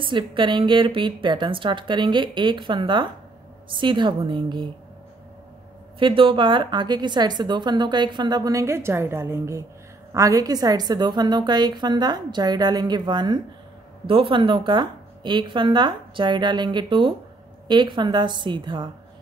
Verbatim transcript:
slip करेंगे, repeat pattern start करेंगे, एक फंदा सीधा बुनेंगे, फिर दो बार आगे की साइड से दो फंदों का एक फंदा बुनेंगे, जाई डालेंगे, आगे की साइड से दो फंदों का एक फंदा, जाई डालेंगे, वन, दो फंदों का एक फंदा, जाई डालेंगे, टू, एक फंदा सीधा,